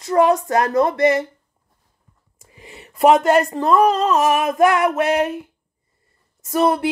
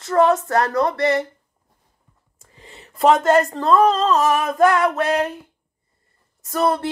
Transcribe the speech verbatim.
trust and obey. For there's no other way to be